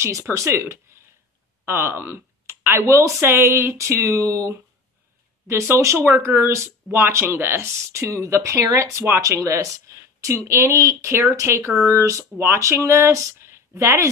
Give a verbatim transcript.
she's pursued. Um, I will say to the social workers watching this, to the parents watching this, to any caretakers watching this, that is